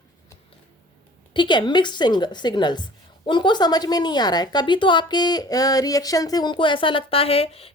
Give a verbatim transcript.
ठीक है, mixed signals, उनको समझ में नहीं आ रहा है। कभी तो आपके रिएक्शन से उनको ऐसा लगता है